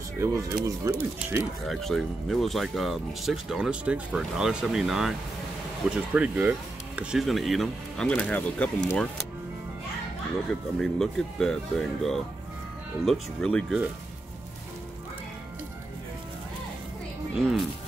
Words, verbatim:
It was it was really cheap, actually. It was like um, six donut sticks for a dollar seventy-nine, which is pretty good because she's gonna eat them. I'm gonna have a couple more. Look at, I mean, look at that thing though. It looks really good. Mmm.